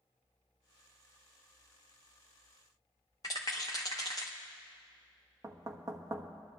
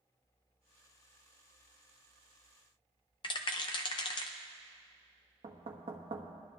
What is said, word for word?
(no speech)